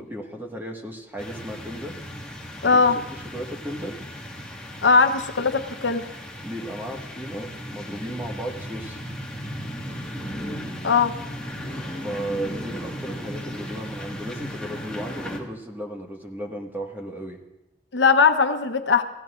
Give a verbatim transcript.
يبقى حاطط عليها صوص حاجه اسمها كندر. اه شوكولاته كندر. اه عارفه الشوكولاته الكندر بيبقى معاها طحينه مضروبين مع بعض صوص. اه فدي من اكتر الحاجات اللي بجيبها من عنده، لازم تجربيه. وعنده برضه الرز بلبن، الرز بلبن بتاعه حلو قوي. لا بعرف اعمله في البيت احلى.